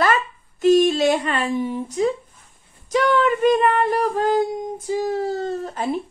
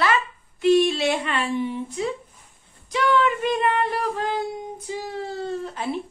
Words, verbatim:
लात्तीले हान्छु चोर बिरालो भन्छु अनि